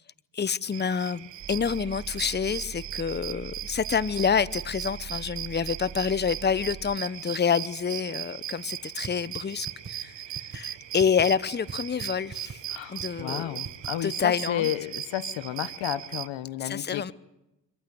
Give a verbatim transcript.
Et ce qui m'a énormément touchée, c'est que cette amie-là était présente, enfin, je ne lui avais pas parlé, j'avais pas eu le temps même de réaliser, heu, comme c'était très brusque et elle a pris le premier vol de Waouh! Ah de oui, ça Thaïlande. c'est ça c'est remarquable quand même, une Ça c'est amitié rem